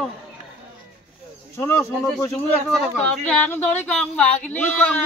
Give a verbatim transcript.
শোনো শোনো কইছি মুই একটা কথা কই। এখন ধরে কং ভাগনি।